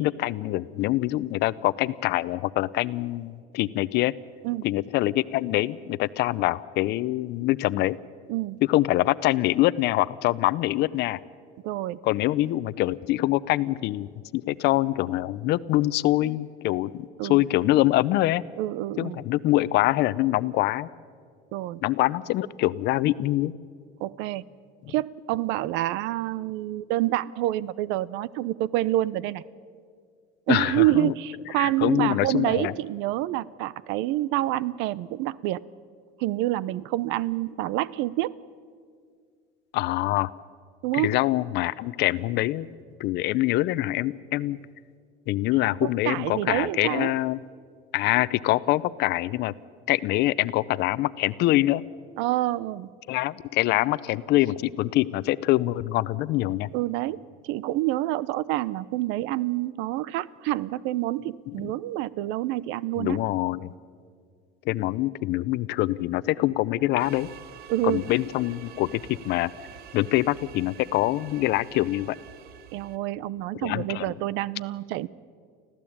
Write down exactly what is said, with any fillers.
nước canh rồi. Nếu ví dụ người ta có canh cải này hoặc là canh thịt này kia ấy, Ừm. thì người ta sẽ lấy cái canh đấy, người ta chan vào cái nước chấm đấy. Ừm. Chứ không phải là vắt chanh để ướt nha, hoặc cho mắm để ướt nha. Rồi. Còn nếu ví dụ mà, kiểu, chị không có canh thì chị sẽ cho, kiểu là, nước đun sôi, kiểu, Ừ. sôi kiểu nước ấm ấm thôi ấy, Ừ, ừ, chứ không ừ. phải nước nguội quá hay là nước nóng quá ấy. Rồi. Nóng quá nó sẽ mất, kiểu, gia vị đi ấy. Ô kê. Khiếp, ông bảo là đơn giản thôi mà bây giờ nói xong thì tôi quên luôn rồi đây này. Khoan, Không, nhưng nhưng mà mà nói hôm chung đấy là chị nhớ là cả cái rau ăn kèm cũng đặc biệt, hình như là mình không ăn xà lách hay diếp, ờ, đúng cái không? rau mà ăn kèm hôm đấy á, từ em nhớ xem nào, em em hình như là Bắp hôm đấy em cải có gì đấy cả hay cái, sao ấy? a à, thì có có bắp cải nhưng mà cạnh đấy là em có cả lá mắc khén tươi nữa. Ờ. Cái lá cái lá mắc khén tươi mà chị cuốn thịt nó sẽ thơm hơn, ngon hơn rất nhiều nha. Ừ, đấy, chị cũng nhớ rõ rõ ràng là hôm đấy ăn nó khác hẳn các cái món thịt nướng mà từ lâu nay chị ăn luôn á. Đúng rồi. Cái món thịt nướng bình thường thì nó sẽ không có mấy cái lá đấy. Còn Ừ. bên trong của cái thịt mà nướng Tây Bắc ấy thì nó sẽ có những cái lá kiểu như vậy. Eo ơi, ông nói Để xong rồi ăn bây giờ kèm. tôi đang, ơ, chảy